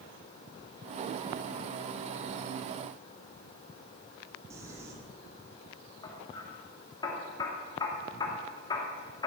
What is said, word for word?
(no speech)